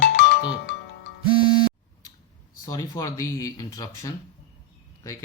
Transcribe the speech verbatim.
तो sorry for the interruption.